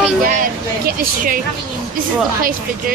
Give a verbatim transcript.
Hey Dad, get this straight. This is what? The place for